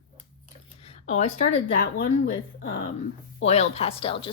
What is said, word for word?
Oh, I started that one with um, oil pastel, just